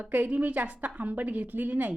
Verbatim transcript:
कैरी मी जास्त आंबट घेतलेली नाही,